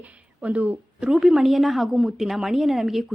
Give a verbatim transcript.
ಒಂದು ರೂಬಿ ಮಣಿಯನ್ನು ಹಾಗೂ ಮುತ್ತಿನ ಮಣಿಯನ್ನು ನಮಗೆ